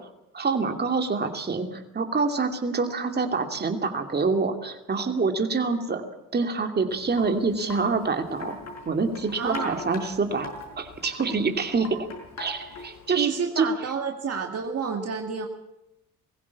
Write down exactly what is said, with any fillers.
号码告诉他听，然后告诉他听之后，他再把钱打给我，然后我就这样子被他给骗了一千二百刀，我那机票才三四百，就离谱。就是你是打到了假的网站电话。